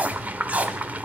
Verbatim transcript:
(no speech)